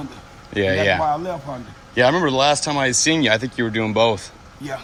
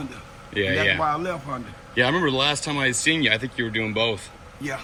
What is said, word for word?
Yeah, yeah. By a left-hander. Yeah, I remember the last time I had seen you, I think you were doing both. Yeah.